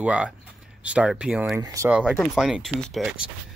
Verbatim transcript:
uh, start peeling. So I couldn't find any toothpicks.